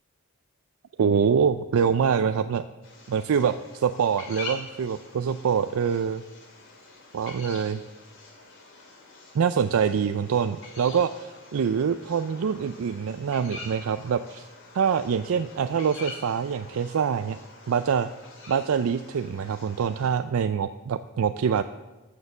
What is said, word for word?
โอ้โหเร็วมากนะครับน่ะเหมือนฟีลแบบสปอร์ตเลยว่าฟีลแบบรถสปอร์ตเออว้าวเลยน่าสนใจดีคุณต้นแล้วก็หรือพอมีรุ่นอื่นๆแนะนำอีกไหมครับแบบถ้าอย่างเช่นอ่ะถ้ารถไฟฟ้าอย่างเทสลาเนี้ยบัสจะบัสจะลีสถึงไหมครับคุณต้นถ้าในงบแบบงบที่บัส